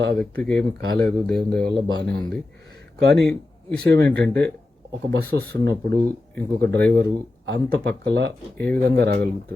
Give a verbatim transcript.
ఆ వ్యక్తికి ఏమి కాలేదు, దేవుని దయ వల్ల బాగానే ఉంది. కానీ విషయం ఏంటంటే ఒక బస్సు వస్తున్నప్పుడు ఇంకొక డ్రైవరు అంత పక్కల ఏ విధంగా రాగలుగుతాడు?